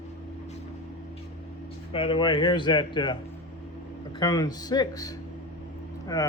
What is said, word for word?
By the way, here's that uh, cone six.